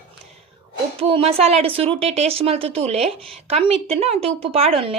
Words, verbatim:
ಉಪ್ಪು ಮಸಾಲಾಡು ಸುರುಟೆ ಟೇಸ್ಟ್ ಮಲ್ತು ತೂಲೆ ಕಮ್ಮಿ ಇತ್ತಿನ ಅಂತೆ ಉಪ್ಪು ಪಾಡೊನ್ಲೆ